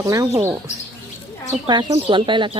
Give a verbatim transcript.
ดอกนางโหทุกปลาส้มสวนไปละค่ะ